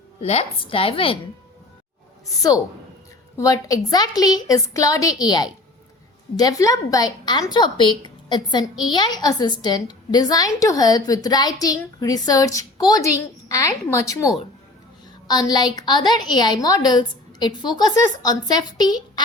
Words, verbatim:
Let's dive in. So, what exactly is Claude A I? Developed by Anthropic, it's an A I assistant designed to help with writing, research, coding, and much more. Unlike other A I models, it focuses on safety